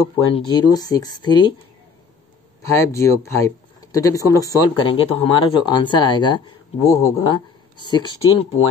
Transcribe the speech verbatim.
Point zero six three five zero five. तो जब इसको हम लोग सॉल्व करेंगे तो हमारा जो आंसर आएगा वो होगा सिक्सटीन